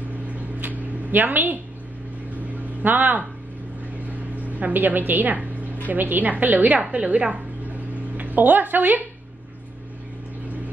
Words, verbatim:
Yummy. Ngon không? Rồi bây giờ mày chỉ nè. Giờ mày chỉ nè, cái lưỡi đâu, cái lưỡi đâu? Ủa sao biết?